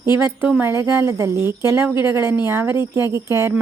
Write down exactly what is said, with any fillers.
ಇವತ್ತು ಮಳೆಗಾಲದಲ್ಲಿ ಕೆಲವು ಗಿಡಗಳನ್ನು ಯಾವ ರೀತಿಯಾಗಿ ಕೇರ್